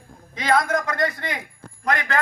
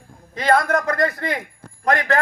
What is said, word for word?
ఈ ఆంధ్రప్రదేశ్ ని మరి